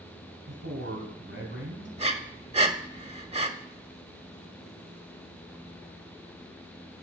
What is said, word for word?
For Red Ranger?